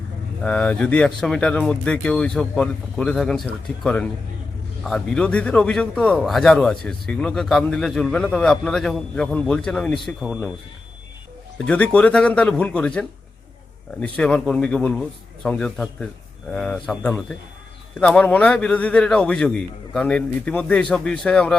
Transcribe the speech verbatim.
যদি একশো মিটারের মধ্যে কেউ এইসব করে থাকেন সেটা ঠিক করেননি। আর বিরোধীদের অভিযোগ তো হাজারো আছে, সেগুলোকে কান দিলে চলবে না। তবে আপনারা যখন যখন বলছেন আমি নিশ্চয়ই খবর নেব সেটা। যদি করে থাকেন তাহলে ভুল করেছেন, নিশ্চয়ই আমার কর্মীকে বলবো সংযত থাকতে, সাবধান হতে। কিন্তু আমার মনে হয় বিরোধীদের এটা অভিযোগই, কারণ ইতিমধ্যে এইসব বিষয়ে আমরা